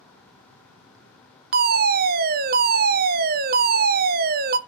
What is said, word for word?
(no speech)